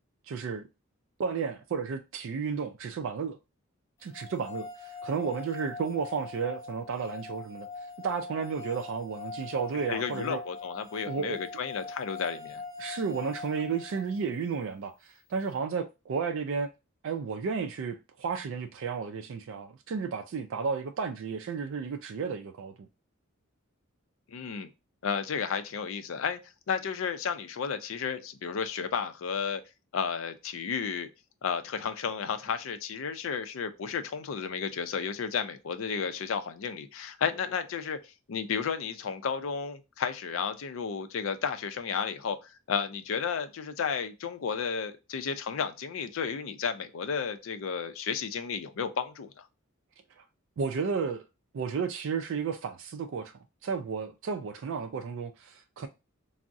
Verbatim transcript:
就是锻炼或者是体育运动只是玩乐，就只是玩乐。可能我们就是周末放学，可能打打篮球什么的，大家从来没有觉得好像我能进校队啊，一个娱乐活动，它不会有没有一个专业的态度在里面。是我能成为一个甚至业余运动员吧？但是好像在国外这边，哎，我愿意去花时间去培养我的这兴趣啊，甚至把自己达到一个半职业，甚至是一个职业的一个高度。嗯。呃，这个还挺有意思。哎，那就是像你说的，其实比如说学霸和呃体育呃特长生，然后他是其实是是不是冲突的这么一个角色，尤其是在美国的这个学校环境里。哎，那那就是你比如说你从高中开始，然后进入这个大学生涯了以后，呃，你觉得就是在中国的这些成长经历，对于你在美国的这个学习经历有没有帮助呢？我觉得，我觉得其实是一个反思的过程。在我在我成长的过程中，可